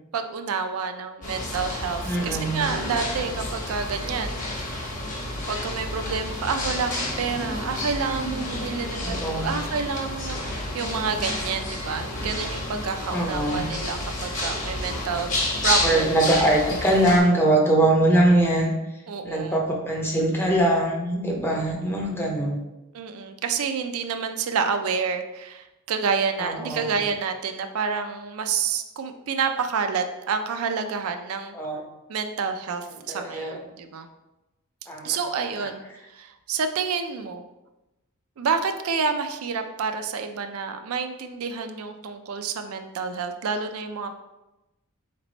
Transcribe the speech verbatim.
Pag-unawa ng mental health. Kasi Mm. nga dati kapagka ganyan, pagka may problema ka, "Ah, wala akong pera. Ah, kailangan mong bumili ng ganito. Ah, kailangan mo ng" yung mga ganyan, 'di ba? Gano'n yung pagkakaunawa Mm. nila kapagka may mental Or problem sila. nag-aarte ka lang, gawa-gawa mo lang 'yan, Oo. nagpapapansin ka lang, 'di ba? Mga gano'n. Mm, kasi hindi naman sila aware kagaya na hindi Oo. kagaya natin na parang mas kum pinapakalat ang kahalagahan ng Oh, mental health sa mental health. ngayon, 'di ba? Tama, So ayun, tama. sa tingin mo, bakit kaya mahirap para sa iba na maintindihan yung tungkol sa mental health lalo na yung mga